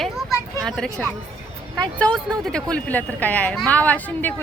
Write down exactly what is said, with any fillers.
आता रिक्षा काय चवच नव्हती त्या कुल्फीला तर काय आहे मावा शिंदे